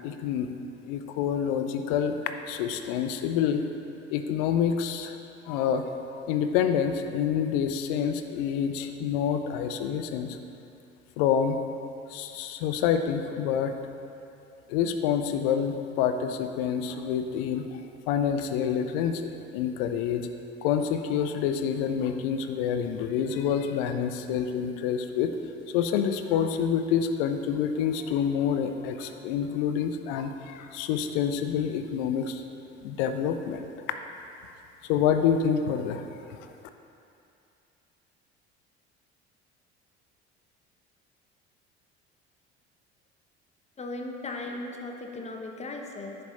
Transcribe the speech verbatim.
ec- ecological sustainable economics uh, independence in this sense is not isolation from society but responsible participants within financial literacy encourage conscious decision making where individuals balance self-interest with social responsibilities contributing to more ex- including and sustainable economic development. So what do you think further? During times of economic crisis,